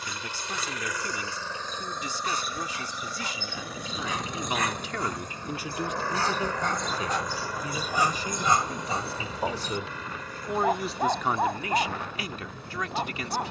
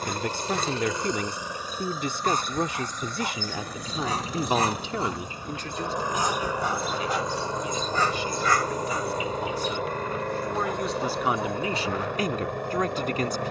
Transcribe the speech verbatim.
of expressing their feelings who discussed Russia's position at the time involuntarily introduced evidence such as humiliation, lies, and falsehood, or useless condemnation or anger directed against